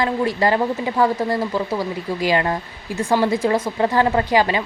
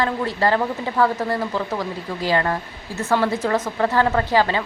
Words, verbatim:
കൂടി ധനവകുപ്പിന്റെ ഭാഗത്തു നിന്നും പുറത്തു വന്നിരിക്കുകയാണ്. ഇത് സംബന്ധിച്ചുള്ള സുപ്രധാന പ്രഖ്യാപനം